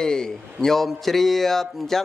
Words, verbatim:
nhôm triệp